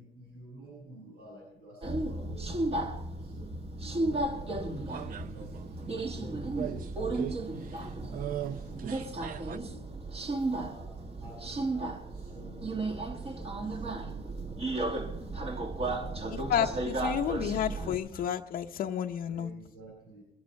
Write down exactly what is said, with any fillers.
신답, 신답역입니다. 내리실 문은 오른쪽입니다. This stop is 신답, 신답. You may exit on the right. 이 역은 타는 곳과 전동차 사이가 We had for you to act like someone you are not.